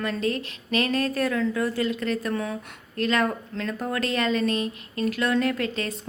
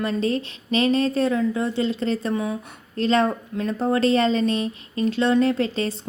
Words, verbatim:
మండి నేనైతే రెండు రోజుల క్రితము ఇలా మినప వడియాలని ఇంట్లోనే పెట్టేసుకున్నాను.